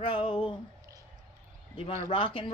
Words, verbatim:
Roll. Do you want to rock and roll?